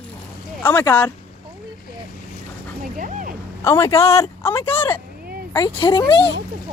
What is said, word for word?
Oh my god. Holy shit. Oh my god. Oh my god. Oh my god. Are you kidding me?